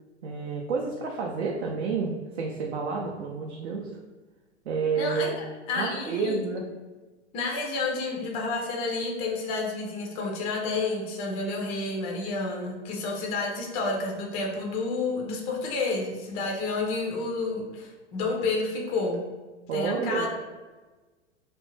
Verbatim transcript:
Eh, coisas para fazer também, sem ser balada, pelo amor de Deus. Não, Eh, a- ali, natureza. na região de, de Barbacena ali, tem cidades vizinhas como Tiradentes, São João del Rei, Mariana, que são cidades históricas do tempo do, dos portugueses, cidade onde o Dom Pedro ficou. Tem a Olha, casa